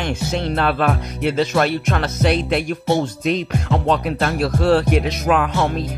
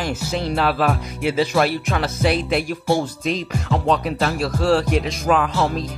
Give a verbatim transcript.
I ain't seen neither. Yeah, that's right, you tryna say that you fools deep. I'm walking down your hood, yeah, that's right, homie.